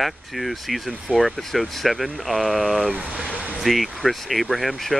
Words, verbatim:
Back to season four, episode seven of The Chris Abraham Show.